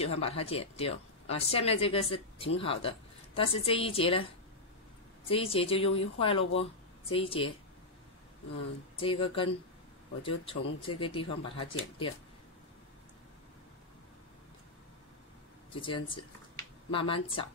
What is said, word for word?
喜欢把它剪掉啊。下面这个是挺好的，但是这一节呢，这一节就容易坏了哦。这一节，嗯，这个根我就从这个地方把它剪掉，就这样子，慢慢找。